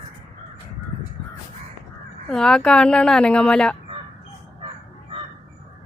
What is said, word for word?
ആ കാണാണ് അനങ്ങമല.